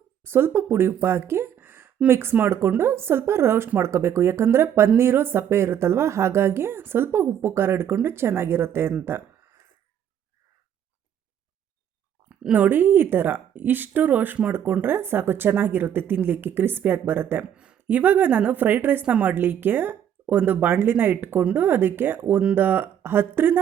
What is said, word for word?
ಸ್ವಲ್ಪ ಪುಡಿ ಉಪ್ಪು ಹಾಕಿ ಮಿಕ್ಸ್ ಮಾಡಿಕೊಂಡು ಸ್ವಲ್ಪ ರೋಸ್ಟ್ ಮಾಡ್ಕೋಬೇಕು. ಯಾಕಂದರೆ ಪನ್ನೀರು ಸಪ್ಪೆ ಇರುತ್ತಲ್ವ, ಹಾಗಾಗಿ ಸ್ವಲ್ಪ ಉಪ್ಪು ಖಾರ ಹಿಡ್ಕೊಂಡು ಚೆನ್ನಾಗಿರುತ್ತೆ ಅಂತ. ನೋಡಿ ಈ ಥರ ಇಷ್ಟು ರೋಸ್ಟ್ ಮಾಡಿಕೊಂಡ್ರೆ ಸಾಕು, ಚೆನ್ನಾಗಿರುತ್ತೆ ತಿನ್ನಲಿಕ್ಕೆ, ಕ್ರಿಸ್ಪಿಯಾಗಿ ಬರುತ್ತೆ. ಇವಾಗ ನಾನು ಫ್ರೈಡ್ ರೈಸ್ನ ಮಾಡಲಿಕ್ಕೆ ಒಂದು ಬಾಣಲಿನ ಇಟ್ಕೊಂಡು ಅದಕ್ಕೆ ಒಂದು ಹತ್ತರಿಂದ